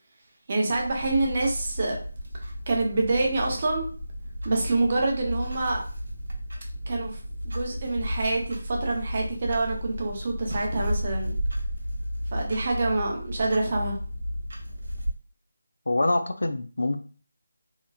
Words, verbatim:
يعني ساعات بحن الناس كانت بتضايقني اصلا، بس لمجرد ان هما كانوا في جزء من حياتي، في فترة من حياتي كده، وانا كنت مبسوطة ساعتها مثلا. فدي حاجة ما مش قادرة افهمها. هو انا اعتقد ممكن